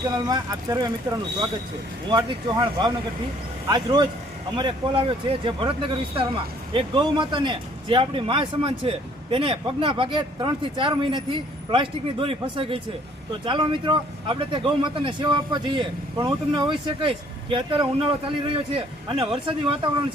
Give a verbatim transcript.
ચેનલમાં આપ સર્વે મિત્રોનું સ્વાગત છે। હું હાર્દિક ચૌહાણ ભાવનગરથી। આજ રોજ અમારે કોલ આવ્યો છે જે ભરતનગર વિસ્તારમાં એક ગૌ માતાને જે આપણી માય સમાન છે તેને પગના ભાગે ત્રણથી ચાર મહિનાથી પ્લાસ્ટિકની દોરી ફસાઈ ગઈ છે। તો ચાલો મિત્રો આપણે તે ગૌ માતાને સેવા આપવા જઈએ। પણ હું તમને અવશ્ય કહીશ કે અત્યારે ઉનાળો ચાલી રહ્યો છે અને વરસાદી વાતાવરણ